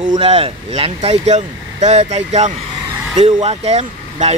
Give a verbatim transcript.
u nê, lạnh tay chân, tê tay chân, tiêu hóa kém, đầy